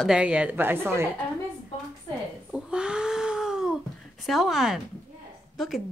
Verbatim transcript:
there yet, but I saw it. Look at the Hermes boxes. Wow! Sell one. Yes. Look at